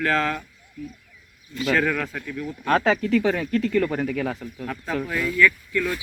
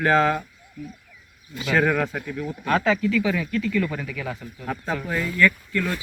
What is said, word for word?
आपल्या शरीरासाठी बी उत्तम. आता किती पर्यंत किती किलो पर्यंत गेला असेल? आता एक किलो